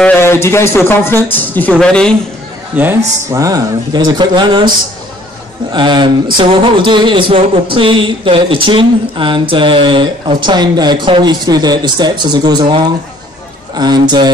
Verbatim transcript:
Uh, do you guys feel confident? Do you feel ready? Yes? Wow, you guys are quick learners. Um, so what we'll do is we'll, we'll play the, the tune, and uh, I'll try and uh, call you through the, the steps as it goes along. And uh,